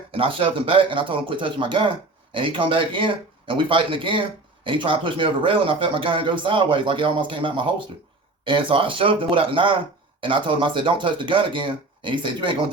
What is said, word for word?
and I shoved him back, and I told him quit touching my gun. And he come back in, and we fighting again, and he trying to push me over the rail, and I felt my gun go sideways, like it almost came out my holster. And so I shoved him, pulled out the nine, and I told him, I said, don't touch the gun again. And he said, you ain't gonna